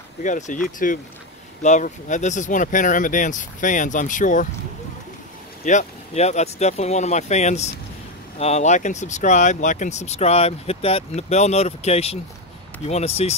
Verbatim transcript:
We got us a YouTube lover. This is one of Panorama Dan's fans, I'm sure. Yep, yep, that's definitely one of my fans. Uh, like and subscribe, like and subscribe. Hit that bell notification. You want to see